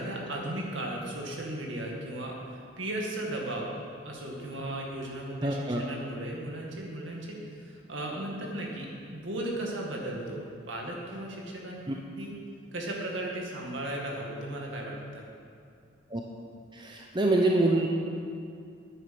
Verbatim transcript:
तर आधुनिक काळात सोशल मीडिया किंवा पियर्सचा दबाव असो किंवा योजनाबद्ध हां, हां. शिक्षणांमुळे मुलांचे मुलांचे अ, म्हणतात ना की बोध कसा बदलतो, पालक किंवा हं. शिक्षकांनी कशा प्रकारे ते सांभाळायला हवं, तुम्हाला काय वाटतं? नाही म्हणजे मुल